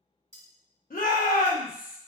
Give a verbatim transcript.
Lance!